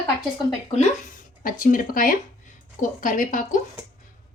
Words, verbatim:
cut చేసుకొని పెట్టుకున్న పచ్చిమిరపకాయ, కరివేపాకు,